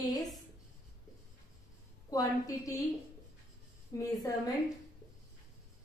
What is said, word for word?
is quantity measurement